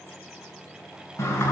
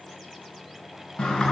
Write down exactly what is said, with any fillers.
(no speech)